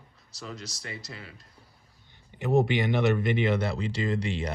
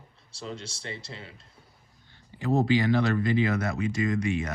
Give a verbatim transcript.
So just stay tuned. It will be another video that we do the uh,